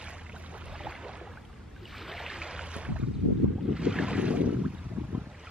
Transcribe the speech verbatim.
(no speech)